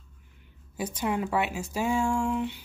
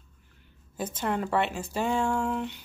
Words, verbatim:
Let's turn the brightness down.